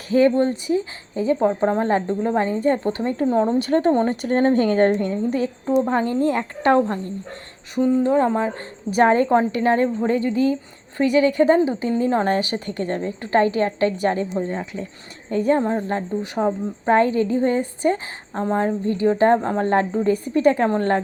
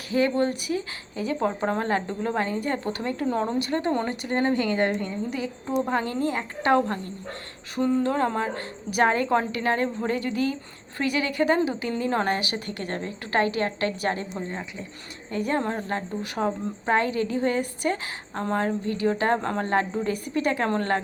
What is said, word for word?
খেয়ে বলছি এই যে পরপর আমার লাড্ডুগুলো বানিয়েছে। আর প্রথমে একটু নরম ছিল তো মনে হচ্ছিলো যেন ভেঙে যাবে ভেঙে যাবে, কিন্তু একটুও ভাঙেনি, একটাও ভাঙেনি। সুন্দর আমার জারে কন্টেনারে ভরে যদি ফ্রিজে রেখে দেন দু তিন দিন অনায়াসে থেকে যাবে, একটু টাইট এয়ারটাইট জারে ভরে রাখলে। এই যে আমার লাড্ডু সব প্রায় রেডি হয়ে এসছে। আমার ভিডিওটা, আমার লাড্ডু রেসিপিটা কেমন লাগে